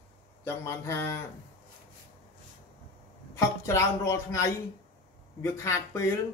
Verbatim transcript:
chẳng màn ha phật tràn rồi ngày việc hạt pil